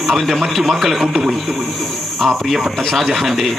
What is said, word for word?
അവന്റെ മറ്റു മക്കളെ കൊണ്ടുപോയി. ആ പ്രിയപ്പെട്ട ഷാജഹാന്റെ